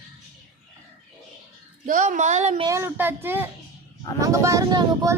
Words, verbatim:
இதோ முதல்ல மேல் விட்டாச்சு. அங்கே பாருங்க, அங்கே போகுது.